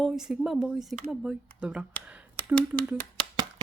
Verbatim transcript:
Oj, Sigma boy, Sigma boy. Dobra. Du, du, du.